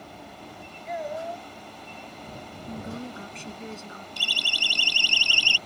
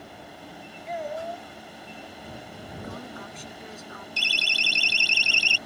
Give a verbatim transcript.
I believe she hears now.